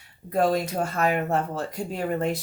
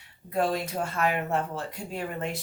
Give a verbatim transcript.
going to a higher level. It could be a relationship